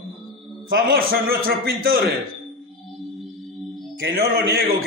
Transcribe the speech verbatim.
Famosos nuestros pintores, que no lo niego.